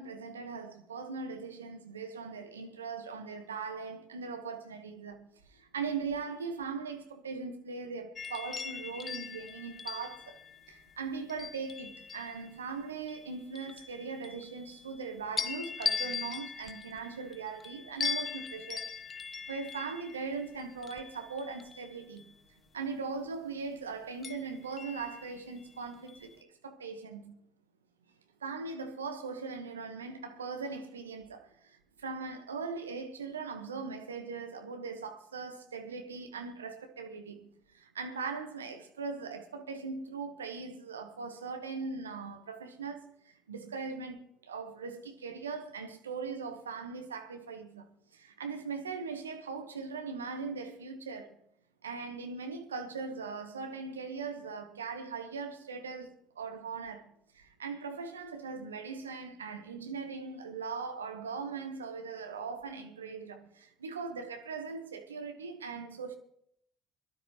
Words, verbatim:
presented as personal decisions based on their interest, on their talent, and their opportunities. And in reality, family expectations plays a powerful role in shaping its paths, and people take it. And family influence career decisions through their values, cultural norms, and financial realities and emotional pressure. While family guidance can provide support and stability, and it also creates a tension when personal aspirations conflicts with expectations. Family is the first social environment a person experiences. From an early age, children observe messages about their success, stability, and respectability. And parents may express the expectation through praise uh, for certain uh, professionals, discouragement of risky careers, and stories of family sacrifice. And this message may shape how children imagine their future. And in many cultures, uh, certain careers uh, carry higher status or honor, and professions such as medicine and engineering, law, or government services are often encouraged because they represent security and social.